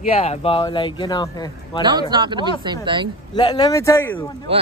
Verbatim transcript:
Yeah, but like, you know, whatever. No, it's not going to be the same thing. Let, let me tell you. What?